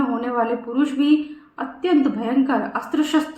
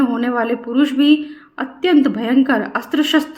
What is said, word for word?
होने वाले पुरुष भी अत्यंत भयंकर अस्त्र शस्त्र